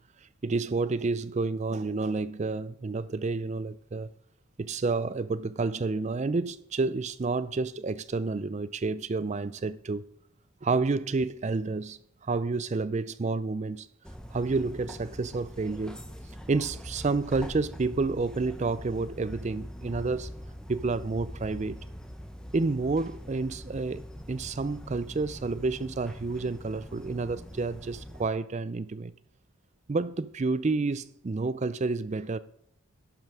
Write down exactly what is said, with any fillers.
It is what it is going on, you know, like uh, end of the day, you know, like uh, it's uh, about the culture, you know, and it's just it's not just external, you know, it shapes your mindset too. How you treat elders, how you celebrate small moments, how you look at success or failure. In s- some cultures people openly talk about everything, in others people are more private. In more in, s- uh, in some cultures celebrations are huge and colorful, in others they are just quiet and intimate. But the beauty is no culture is better.